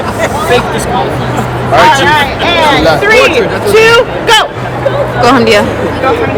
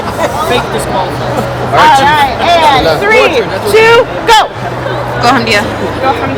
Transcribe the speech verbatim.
Fake discount. All right, all right, and three, two, go. Go, Hamdia.